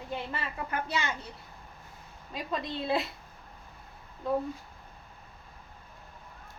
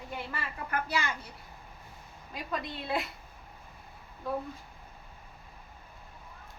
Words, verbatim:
ใหญ่มากก็พับยากอีกไม่พอดีเลยลม